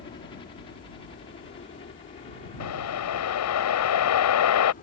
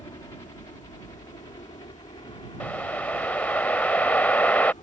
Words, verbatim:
(no speech)